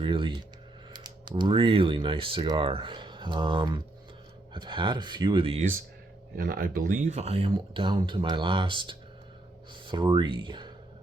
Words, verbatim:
really, really nice cigar. Um, I've had a few of these, and I believe I am down to my last three.